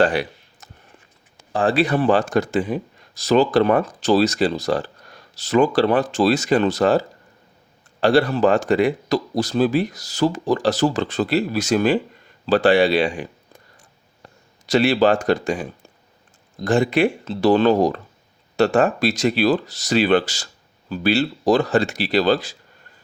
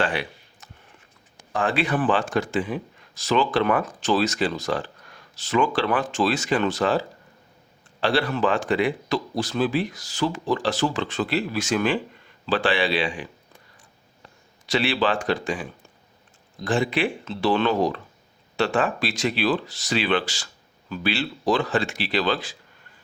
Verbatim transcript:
सकता है। आगे हम बात करते हैं श्लोक क्रमांक चौबीस के अनुसार। श्लोक क्रमांक चौबीस के अनुसार अगर हम बात करें तो उसमें भी शुभ और अशुभ वृक्षों के विषय में बताया गया है। चलिए बात करते हैं। घर के दोनों ओर तथा पीछे की ओर श्री वृक्ष, बिल्व और हरितकी के वृक्ष